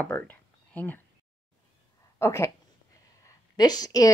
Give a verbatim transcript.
cupboard. Hang on. Okay. This is